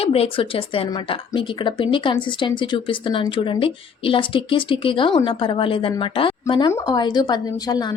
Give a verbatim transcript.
Breaks వచ్చేస్తాయి అనమాట. మీకు ఇక్కడ పిండి కన్సిస్టెన్సీ చూపిస్తున్నాను చూడండి, ఇలా స్టిక్కీ స్టిక్కీగా ఉన్నా పర్వాలేదన్నమాట. మనం ఐదు పది నిమిషాలు నాన